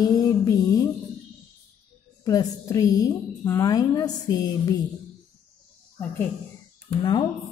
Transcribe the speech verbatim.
A B plus three minus A B. Okay. Now